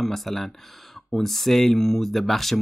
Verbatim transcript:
مثلا اون سیل موزه بخش